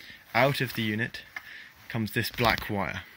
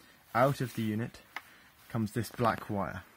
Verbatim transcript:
Out of the unit comes this black wire.